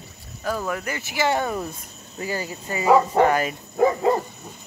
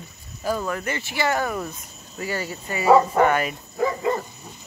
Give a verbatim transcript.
Oh Lord, there she goes. We gotta get Sadie inside.